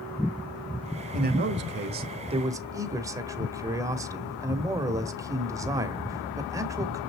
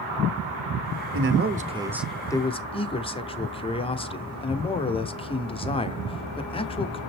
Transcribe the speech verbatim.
In Ano's case, there was eager sexual curiosity and a more or less keen desire, but actual